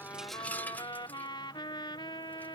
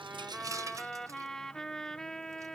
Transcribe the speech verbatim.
(no speech)